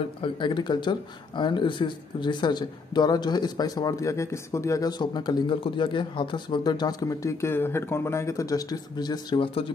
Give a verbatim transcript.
Agriculture and research द्वारा जो है स्पाइस अवार्ड दिया गया। किसी को दिया गया? स्वप्ना कलिंगल को दिया गया। हाथरस बगदर जांच कमेटी के हेड कौन बनाए गए? तो जस्टिस ब्रिजेश श्रीवास्तव जी